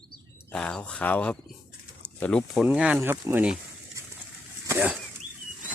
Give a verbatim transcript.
ตาขาวๆครับสรุปผลงานครับมื้อนี้เดี๋ยว